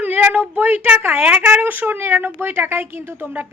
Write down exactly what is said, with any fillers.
নিরানব্বই টাকা, এগারোশো নিরানব্বই টাকায় কিন্তু তোমরা